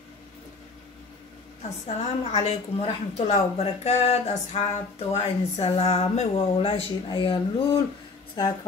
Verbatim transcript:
السلام عليكم ورحمة الله وبركاته أصحاب توائن سلامة وولاشين أيان لول ساكا